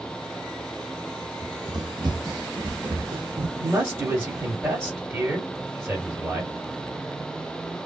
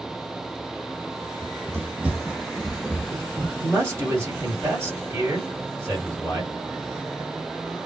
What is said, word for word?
"You must do as you think best, dear," said his wife.